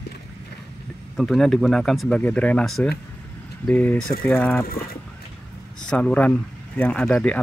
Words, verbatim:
tentunya digunakan sebagai drainase di setiap saluran yang ada di